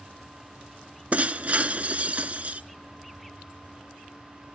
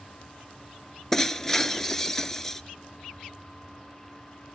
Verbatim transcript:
(no speech)